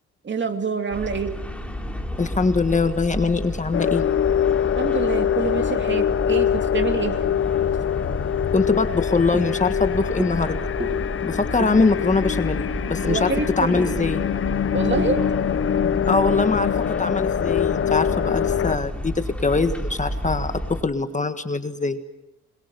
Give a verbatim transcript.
ايه الاخبار؟ عامله ايه؟ الحمد لله والله يا اماني، انتي عامله ايه؟ الحمد لله، كله ماشي الحال. ايه كنت بتعملي ايه؟ كنت بطبخ والله، مش عارفه اطبخ ايه النهارده. بفكر اعمل مكرونه بشاميل بس مش والله عارفه حلو بتتعمل ده. ازاي. والله. اه والله ما عارفه بتتعمل ازاي، انتي عارفه بقى لسه جديده في الجواز، مش عارفه اطبخ المكرونه بشاميل ازاي.